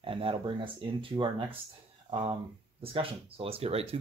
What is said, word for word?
and that'll bring us into our next um, discussion. So let's get right to